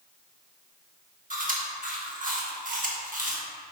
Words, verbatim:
(no speech)